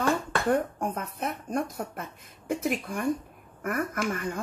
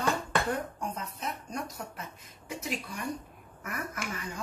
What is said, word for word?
qu'on va faire notre pâte. Petricone, hein, à